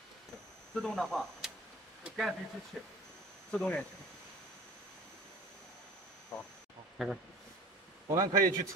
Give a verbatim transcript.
自动的话有干飞机器，自动远程。好，好，开始。我们可以去。